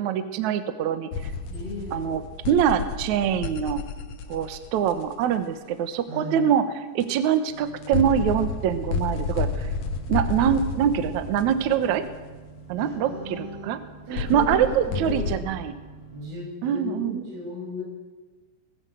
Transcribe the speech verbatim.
も立地のいいところにあの大きなチェーンのこうストアもあるんですけど、そこでも一番近くても よんてんご マイルだからな何何キロだななキロぐらいかな、ろっキロとか、まあ、歩く距離じゃない。